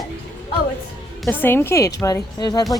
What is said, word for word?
Oh, it's... The same cage, buddy. It has like